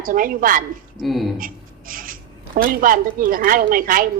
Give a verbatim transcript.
สมัยอยู่บ้านอืมสมัยอยู่บ้านตะกี้ก็หาลงไม้ขาย